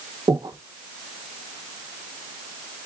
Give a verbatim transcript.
Oh.